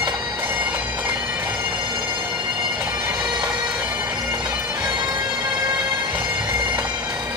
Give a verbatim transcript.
(no speech)